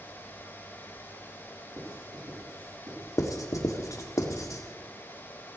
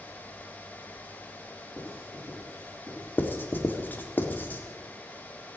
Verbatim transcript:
(no speech)